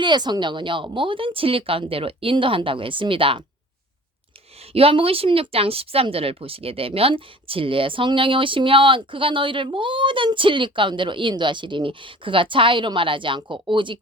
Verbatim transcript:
진리의 성령은요 모든 진리 가운데로 인도한다고 했습니다. 요한복음 십육 장 십삼 절을 보시게 되면 진리의 성령이 오시면 그가 너희를 모든 진리 가운데로 인도하시리니 그가 자의로 말하지 않고 오직